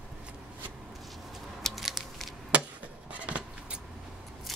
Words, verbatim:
(no speech)